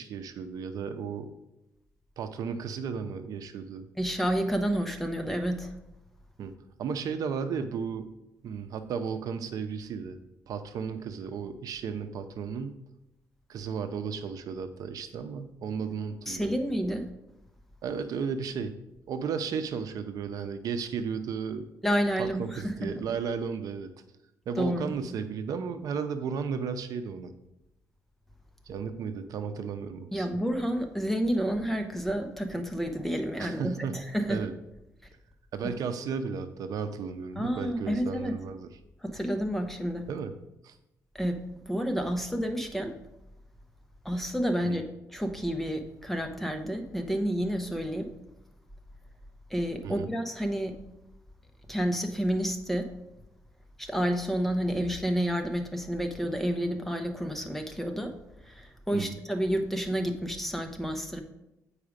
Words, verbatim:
yaşıyordu ya da o patronun kızıyla da mı yaşıyordu? E, Şahika'dan hoşlanıyordu, evet. Hı. Ama şey de vardı ya bu hmm, hatta Volkan'ın sevgilisiydi. Patronun kızı, o iş yerinin patronunun kızı vardı. O da çalışıyordu hatta işte ama onun adını unuttum ben. Selin miydi? Evet öyle bir şey. O biraz şey çalışıyordu böyle hani geç geliyordu Lay laylım. patron kızı diye. Lay lay lom da evet. Ve Doğru. Volkan'la sevgiliydi ama herhalde Burhan da biraz şeydi ona. Yanlık mıydı? Tam hatırlamıyorum o Ya kısmı. Burhan zengin olan her kıza takıntılıydı diyelim yani, özet. Evet. Ya belki Aslı'ya bile hatta ben hatırlamıyorumdur. Aa, Belki öyle evet sahneler evet. vardır. Hatırladım bak şimdi. Değil mi? E, bu arada Aslı demişken, Aslı da Hı. bence çok iyi bir karakterdi. Nedenini yine söyleyeyim. E, Hı o hı. biraz hani kendisi feministti. İşte ailesi ondan hani ev işlerine yardım etmesini bekliyordu. Evlenip aile kurmasını bekliyordu. O Hı hı. işte tabii yurt dışına gitmişti sanki master